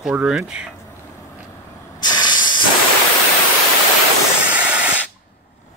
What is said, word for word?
quarter inch.